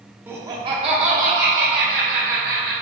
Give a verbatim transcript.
(no speech)